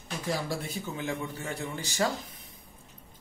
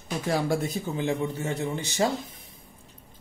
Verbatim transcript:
ওকে, আমরা দেখি কুমিল্লা বোর্ড দুই হাজার উনিশ সাল।